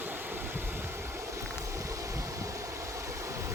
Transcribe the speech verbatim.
(no speech)